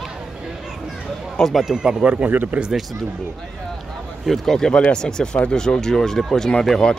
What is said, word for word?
Vamos bater um papo agora com o Rildo, presidente do Timbu. Rildo, qual que é a avaliação que você faz do jogo de hoje, depois de uma derrota